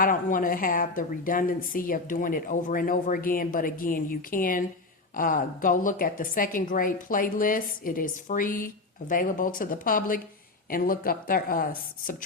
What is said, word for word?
I don't want to have the redundancy of doing it over and over again, but again, you can uh, go look at the second grade playlist. It is free, available to the public, and look up their uh, subtract